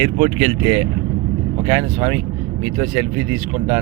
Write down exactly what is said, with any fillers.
ఎయిర్పోర్ట్కి వెళ్తే ఒక ఆయన, స్వామి మీతో సెల్ఫీ తీసుకుంటాను